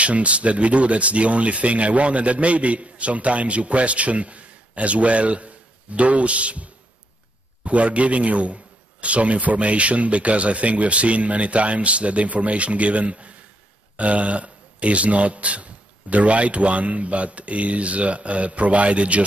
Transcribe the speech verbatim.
that we do, that's the only thing I want, and that maybe sometimes you question as well those who are giving you some information, because I think we have seen many times that the information given uh, is not the right one, but is uh, uh, provided just